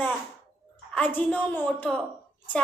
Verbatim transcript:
Ajinomoto